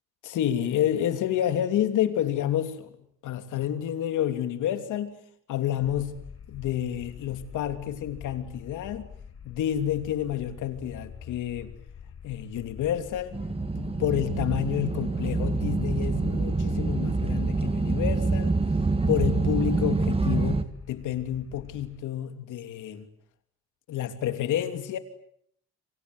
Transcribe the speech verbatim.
Sí, e- ese viaje a Disney, pues digamos, para estar en Disney o Universal, hablamos de los parques en cantidad. Disney tiene mayor cantidad que eh, Universal. Por el tamaño del complejo, Disney es muchísimo más grande que Universal. Por el público objetivo, depende un poquito de las preferencias.